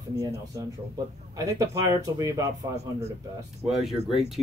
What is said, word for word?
in the N L Central. But I think the Pirates will be about five hundred at best. Well, as your great team